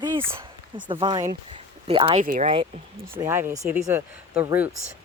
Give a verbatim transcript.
These is the vine, the ivy, right? This is the ivy. See, these are the roots